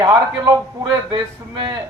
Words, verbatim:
बिहार के लोग पूरे देश में